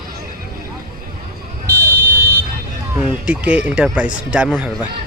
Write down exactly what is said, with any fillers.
টিকে enterprise diamond Harbour.